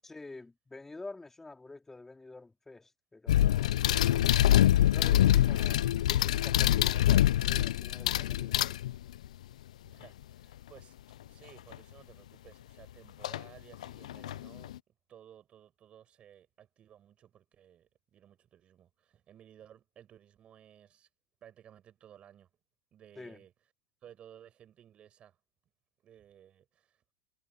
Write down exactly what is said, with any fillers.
Sí, Benidorm me suena por esto de Benidorm Fest, pero no. Pues sí, por eso no te preocupes, o sea, temporal y así, no, todo, todo, todo se activa mucho porque viene mucho turismo. En Benidorm el turismo es prácticamente todo el año, de, sí. sobre todo de gente inglesa. De,